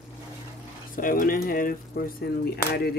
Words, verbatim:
So I went ahead, of course, and we added